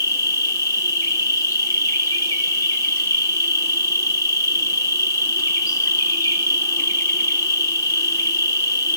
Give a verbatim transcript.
(no speech)